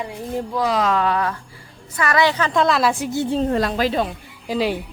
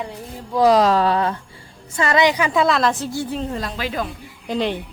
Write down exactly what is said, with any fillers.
ini bo sarai खान्थाल लानासो गिदिंहोलांबाय दं नै